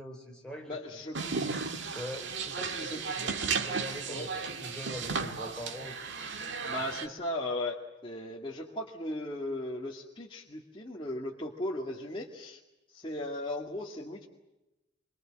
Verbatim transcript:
aussi. C'est vrai que bah, je... euh, bah, c'est ça, ouais. Et, ben, je crois que le, le speech du film, le, le topo, le résumé, c'est euh, en gros, c'est Louis